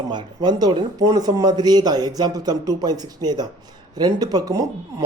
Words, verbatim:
mark வந்த உடனே போன சம் மாதிரியே தான் எக்ஸாம்பிள் சம் டூ பாயிண்ட் சிக்ஸ்டினே தான் ரெண்டு பக்கமும்